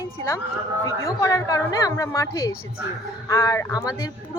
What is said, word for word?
ছিলাম ভিডিও করার কারণে আমরা মাঠে এসেছি। আর আমাদের পুরো